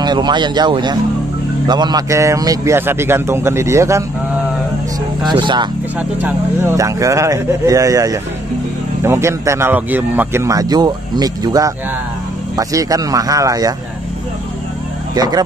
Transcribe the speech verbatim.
lumayan jauh ya. Lamun make mic biasa digantungkan di dia kan uh, susah. Satu cangkel. Cangkel. Iya iya iya. Ya, mungkin teknologi makin maju, mic juga ya. Pasti kan mahal lah ya. Kira-kira